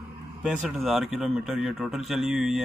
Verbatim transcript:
पैंसठ हज़ार किलोमीटर ये टोटल चली हुई है।